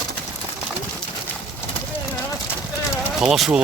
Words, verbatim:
Talaş